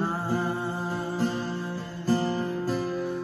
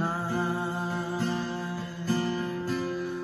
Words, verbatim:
(no speech)